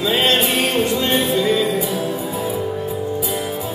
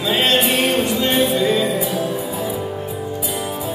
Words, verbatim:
Man, he was living